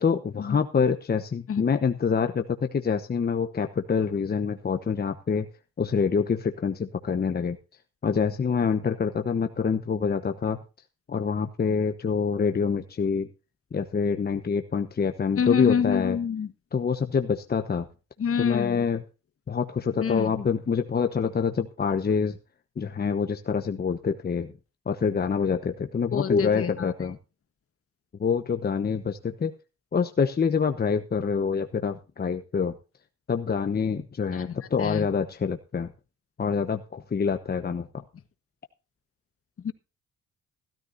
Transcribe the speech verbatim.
तो वहाँ पर जैसे ही मैं इंतज़ार करता था कि जैसे ही मैं वो कैपिटल रीजन में पहुँचूँ जहाँ पे उस रेडियो की फ्रिक्वेंसी पकड़ने लगे, और जैसे ही मैं एंटर करता था मैं तुरंत वो बजाता था। और वहाँ पे जो रेडियो मिर्ची या फिर ninety eight point three FM जो भी होता है, हम्म। तो वो सब जब बजता था तो हम्म। मैं बहुत खुश होता था। और वहाँ हम्म। पे मुझे बहुत अच्छा लगता था जब आरजेज जो हैं वो जिस तरह से बोलते थे और फिर गाना बजाते थे, तो मैं बहुत बोलते एंजॉय थे, हाँ। करता था वो जो गाने बजते थे। और स्पेशली जब आप ड्राइव कर रहे हो या फिर आप ड्राइव पे हो, तब गाने जो हैं तब तो आता और है। ज़्यादा अच्छे लगते हैं, और ज़्यादा आपको फील आता है गानों का।